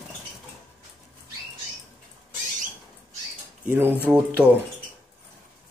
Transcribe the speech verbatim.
in un frutto